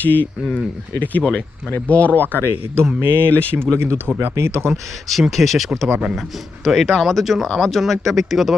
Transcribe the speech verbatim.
এটা কি বলে মানে বড় আকারে একদম মেলে শিমগুলো কিন্তু ধরবে, আপনি তখন শিম খেয়ে শেষ করতে পারবেন না। তো এটা আমাদের জন্য আমার জন্য একটা ব্যক্তিগত